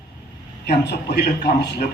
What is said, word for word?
हे आमचं पहिलं काम असलं